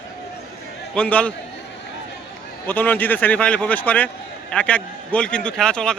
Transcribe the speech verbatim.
কোন দল প্রথম রাউন্ড জিতে সেমিফাইনালে প্রবেশ করে। এক এক গোল কিন্তু খেলা চলা